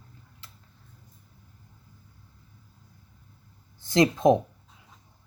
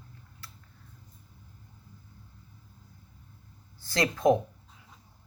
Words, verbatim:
สิบหก